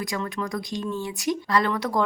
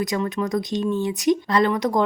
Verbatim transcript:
দুই চামচ মতো ঘি নিয়েছি, ভালো মতো